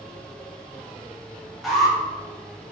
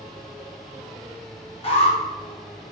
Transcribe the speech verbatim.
(no speech)